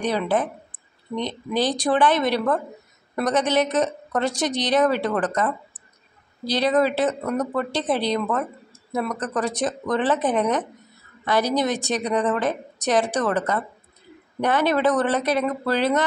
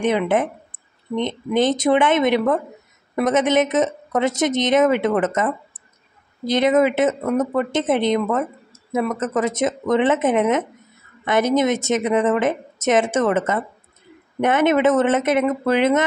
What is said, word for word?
ഇതുണ്ട്. ഇനി നെയ്യ് ചൂടായി വരുമ്പോൾ നമുക്കതിലേക്ക് കുറച്ച് ജീരകം ഇട്ട് കൊടുക്കാം. ജീരകം ഇട്ട് ഒന്ന് പൊട്ടി കഴിയുമ്പോൾ നമുക്ക് കുറച്ച് ഉരുളക്കിഴങ്ങ് അരിഞ്ഞു വെച്ചേക്കുന്നത് കൂടെ ചേർത്ത് കൊടുക്കാം. ഞാനിവിടെ ഉരുളക്കിഴങ്ങ് പുഴുങ്ങാൻ